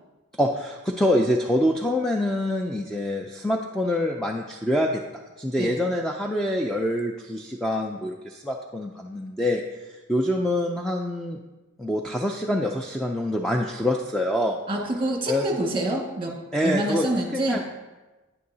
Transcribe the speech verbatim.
어 그쵸. 이제 저도 처음에는 이제 '스마트폰을 많이 줄여야겠다.' 진짜 네. 예전에는 하루에 열두 시간 뭐 이렇게 스마트폰을 봤는데 요즘은 한 뭐 다섯 시간, 여섯 시간 정도 많이 줄었어요. 아 그거 챙겨 그래서 보세요? 몇 예 얼마나 그거 썼는지? 스크린타임